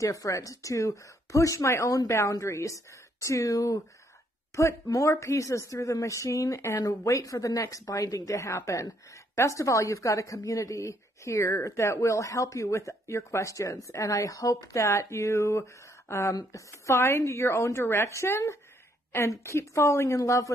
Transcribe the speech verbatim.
different, to push my own boundaries, to put more pieces through the machine and wait for the next binding to happen. Best of all, you've got a community here that will help you with your questions. And I hope that you um, find your own direction and keep falling in love with